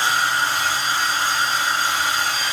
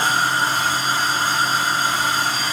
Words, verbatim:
(no speech)